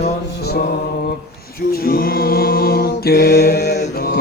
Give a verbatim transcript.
주께